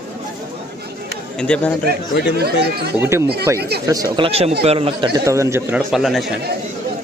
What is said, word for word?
ఎంత చెప్పినారంటే రేట్ ఒకటి ముప్పై ఒకటి ముప్పై ప్లస్ ఒక లక్ష ముప్పై వేలు నాకు థర్టీ థౌసండ్ చెప్తున్నాడు పళ్ళు అనేసి